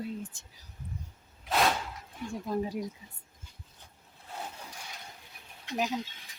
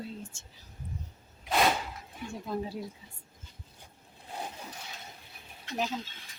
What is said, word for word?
হয়ে গেছে। এই যে বাঙালির কাজ দেখেন।